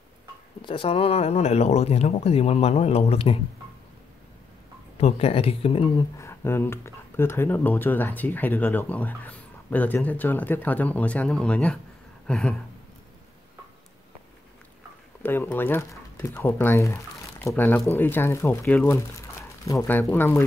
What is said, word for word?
Tại sao nó nó lại lộ được nhỉ? Nó có cái gì mà mà nó lại lộ được nhỉ? Thôi kệ thì cái miễn cứ thấy nó đồ chơi giải trí hay được là được mọi người. Bây giờ Chiến sẽ chơi lại tiếp theo cho mọi người xem nhé mọi người nhé. Đây mọi người nhé. Thì hộp này hộp này là cũng y chang như cái hộp kia luôn. Hộp này cũng năm mươi